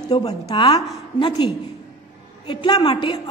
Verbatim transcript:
તો બનતા નથી. એટલા માટે